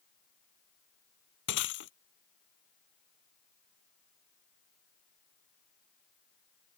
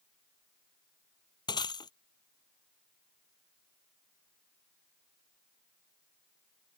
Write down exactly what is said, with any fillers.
(no speech)